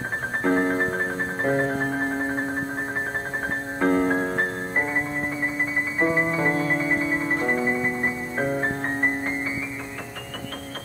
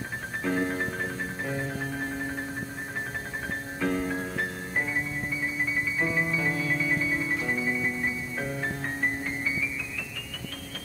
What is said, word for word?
(no speech)